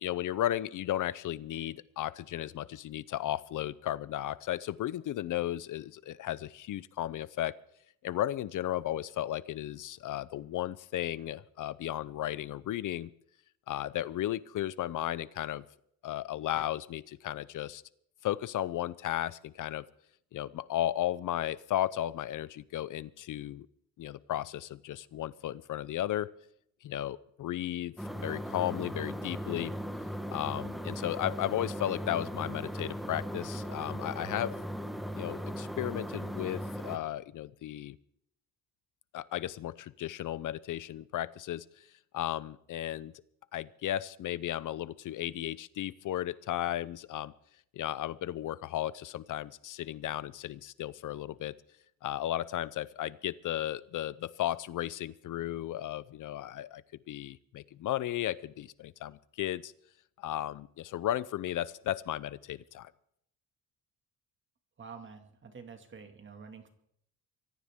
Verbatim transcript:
you know, when you're running, you don't actually need oxygen as much as you need to offload carbon dioxide. So breathing through the nose is, it has a huge calming effect. And running in general, I've always felt like it is uh, the one thing uh, beyond writing or reading uh, that really clears my mind and kind of uh, allows me to kind of just focus on one task and kind of, you know, m- all, all of my thoughts, all of my energy go into, you know, the process of just one foot in front of the other, you know, breathe very calmly, very deeply. Um, and so I've, I've always felt like that was my meditative practice. Um, I, I have, you know, experimented with, uh, you know, the, uh, I guess the more traditional meditation practices. Um, and I guess maybe I'm a little too A D H D for it at times. Um, you know, I'm a bit of a workaholic, so sometimes sitting down and sitting still for a little bit. Uh, a lot of times I, I get the, the the thoughts racing through of, you know, I, I could be making money, I could be spending time with the kids. Um, yeah, so running for me, that's that's my meditative time. Wow, man. I think that's great. You know, running